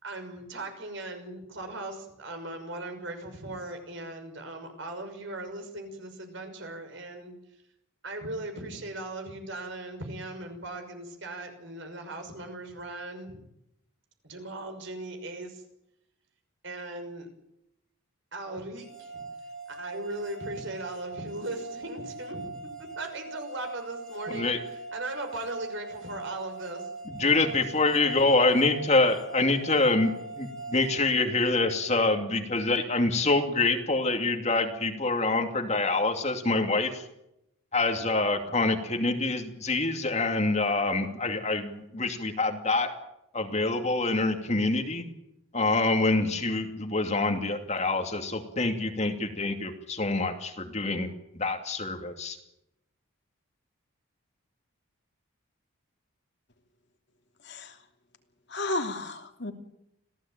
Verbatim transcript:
I'm talking in Clubhouse, um, on what I'm grateful for, and um, all of you are listening to this adventure. And I really appreciate all of you, Donna and Pam and Bug and Scott and the house members, Ron, Jamal, Ginny, Ace, and Alric. I really appreciate all of you listening to my dilemma this morning, okay. And I'm abundantly grateful for all of this. Judith, before you go, I need to I need to make sure you hear this uh, because I, I'm so grateful that you drive people around for dialysis. My wife has uh, chronic kidney disease, and um, I, I wish we had that available in her community uh, when she was on di- dialysis. So thank you, thank you, thank you so much for doing that service.